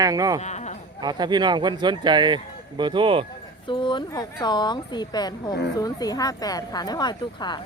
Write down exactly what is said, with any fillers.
ย่างเนาะเอาถ้าพี่น้องคนสนใจเบอร์โทรศูนย์ หก สอง สี่ แปด หก ศูนย์ สี่ ห้า แปดค่ะในห้อยตู้ค่ะ